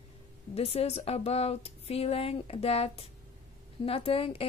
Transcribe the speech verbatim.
This is about feeling that nothing